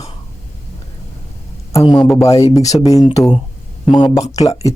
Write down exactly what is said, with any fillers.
ang mga babae, ibig sabihin to, mga bakla ito.